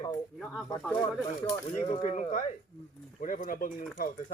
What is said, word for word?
เขาเนาะเอาเขาไปก็ได้ผู้หญิงก็เป็นลงไปบ่ได้เพิ่นน่ะเบิ่งเข้าแต่